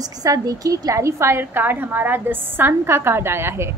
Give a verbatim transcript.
उसके साथ देखिए क्लैरिफायर कार्ड हमारा द सन का कार्ड आया है।